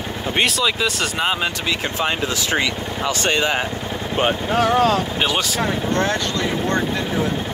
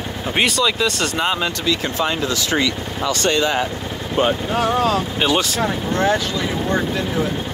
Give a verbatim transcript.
A beast like this is not meant to be confined to the street. I'll say that. But not wrong. It looks kind of gradually worked into it.